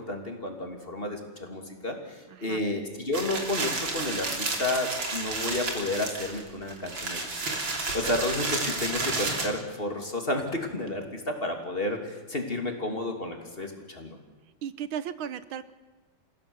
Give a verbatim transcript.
en cuanto a mi forma de escuchar música. Ajá. Eh, si yo no conecto con el artista, no voy a poder hacer que una canción me guste. O sea, realmente sí tengo que conectar forzosamente con el artista para poder sentirme cómodo con lo que estoy escuchando. ¿Y qué te hace conectar